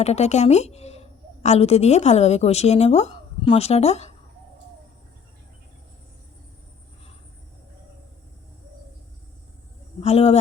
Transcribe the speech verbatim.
বাটাটাকে আমি আলুতে দিয়ে ভালোভাবে কষিয়ে নেব মশলাটা। ভালোভাবে